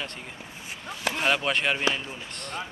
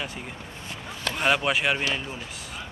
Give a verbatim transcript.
Así que ojalá pueda llegar bien el lunes.